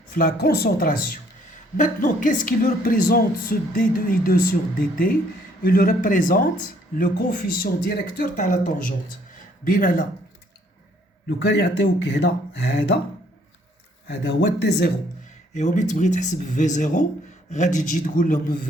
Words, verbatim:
la concentration. Maintenant, qu'est-ce qui le représente ce D deux I deux sur dt? Il le représente le coefficient directeur de la tangente. بمعنى لو كان يعطيوك هنا هذا هذا هو تي زيرو، ايوا ملي تبغي تحسب في زيرو غادي تجي تقول لهم